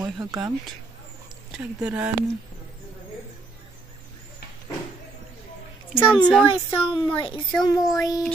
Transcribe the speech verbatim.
mooi gekamd. Kijk eraan. Zo mooi, zo mooi, zo mooi.